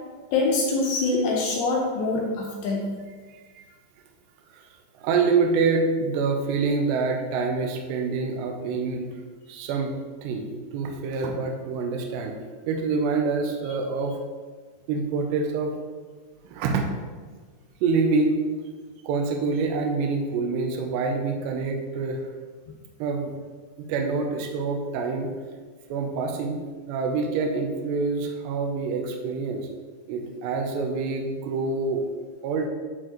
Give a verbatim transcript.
tends to feel a shot more often. Unlimited, the feeling that time is spending up in something to fear but to understand. It reminds us uh, of importance of living consequently and meaningful means while we connect uh, um, cannot stop time from passing, uh, we can influence how we experience it as uh, we grow older.